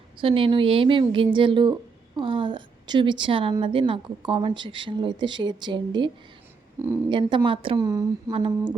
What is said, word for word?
So నేను ఏమేమి గింజలు చూపించానన్నది నాకు కామెంట్ సెక్షన్లో అయితే షేర్ చేయండి. ఎంత మాత్రం మనం